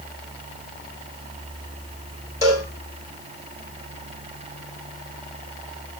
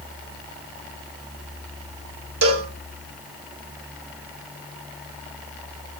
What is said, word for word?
(no speech)